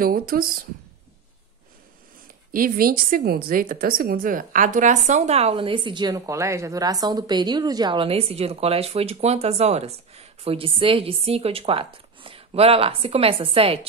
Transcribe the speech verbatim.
minutos e vinte segundos. Eita, até os segundos. A duração da aula nesse dia no colégio, a duração do período de aula nesse dia no colégio foi de quantas horas? Foi de seis, de cinco ou de quatro? Bora lá. Se começa às sete,